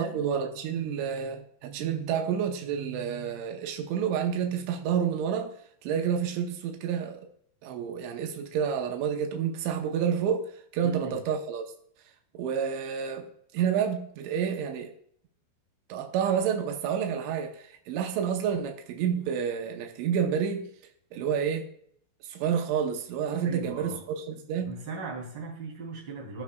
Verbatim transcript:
من ورا، تشيل ال... هتشيل البتاع كله، هتشيل ال- القش كله، وبعدين كده تفتح ظهره من ورا، تلاقي كده في شريط اسود كده، او يعني اسود كده على رمادي كده، تقوم انت سحبه كده لفوق كده، انت مم. نضفتها خلاص. وهنا بقى بت بت- ايه يعني تقطعها مثلا. بس هقول لك على حاجه، اللي احسن اصلا انك تجيب آه، انك تجيب جمبري اللي هو ايه، صغير خالص، اللي هو عارف انت ايوه الجمبري الصغير اه. خالص ده. بس انا بس انا في في مشكله دلوقتي.